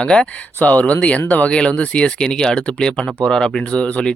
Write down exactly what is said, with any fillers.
so அவர் வந்து எந்த வகையில் வந்து சிஎஸ்கே அன்றைக்கி அடுத்து ப்ளே பண்ண போகிறார் அப்படின்னு சொல்லி